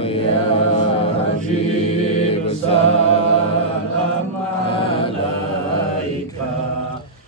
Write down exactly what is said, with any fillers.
Ya Habib salam alaika